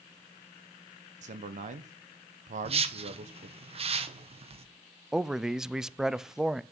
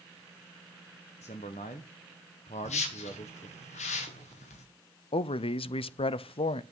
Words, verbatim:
December ninth, pardon, whoever's cooking. Over these we spread a flooring